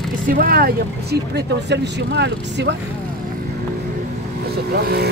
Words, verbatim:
que se vayan, si prestan un servicio malo, que se vayan. Nosotros